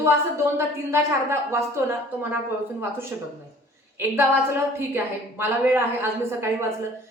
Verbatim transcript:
तो असं दोनदा तीनदा चारदा वाचतो ना, तो मनापासून वाचू शकत नाही. एकदा वाचलं ठीक आहे, मला वेळ आहे, आज मी सकाळी वाचलं,